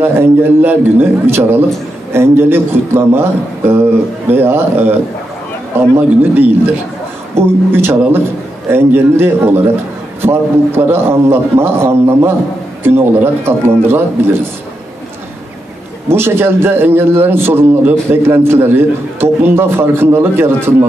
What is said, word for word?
Engelliler Günü üç Aralık engelli kutlama e, veya e, anma günü değildir. Bu üç Aralık engelli olarak farklılıkları anlatma, anlama günü olarak adlandırabiliriz. Bu şekilde engellilerin sorunları, beklentileri, toplumda farkındalık yaratılması